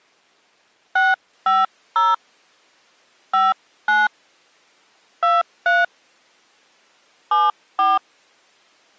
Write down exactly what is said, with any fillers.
(no speech)